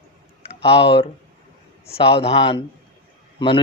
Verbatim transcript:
और सावधान मनुष्य